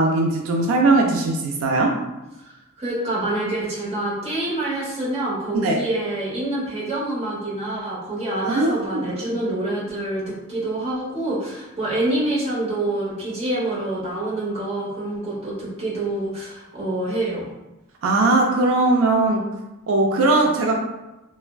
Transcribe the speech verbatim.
인지 좀 설명해 주실 수 있어요? 그러니까 만약에 제가 게임을 했으면 거기에 네. 있는 배경음악이나 거기 안에서가 내주는 노래들 듣기도 하고 뭐 애니메이션도 비지엠으로 나오는 거 그런 것도 듣기도 어, 해요. 아 그러면 어 그런 제가